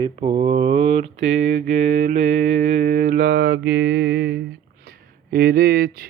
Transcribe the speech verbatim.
পড়তে গেলে লাগে এরে